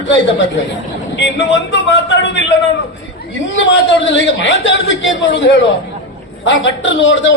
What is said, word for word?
ಇನ್ನು ಒಂದು ಮಾತಾಡುವುದಿಲ್ಲ ನಾನು ಇನ್ನು ಮಾತಾಡುದಿಲ್ಲ ಈಗ ಮಾತಾಡುದಕ್ಕೆ ಏನ್ ಮಾಡುದು ಹೇಳುವ ಆ ಭಟ್ರು ನೋಡ್ದೆ